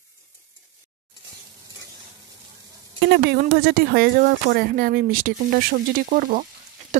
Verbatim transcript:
এখানে বেগুন ভাজাটি হয়ে যাওয়ার পর এখানে আমি মিষ্টি কুমড়ার সবজিটি করব। তো